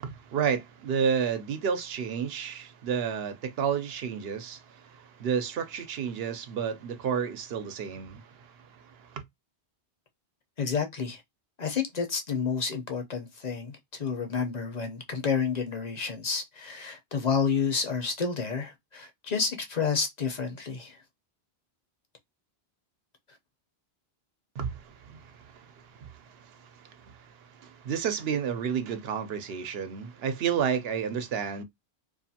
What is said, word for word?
Right. The details change, the technology changes, the structure changes, but the core is still the same. Exactly. I think that's the most important thing to remember when comparing generations. The values are still there, just expressed differently. This has been a really good conversation. I feel like I understand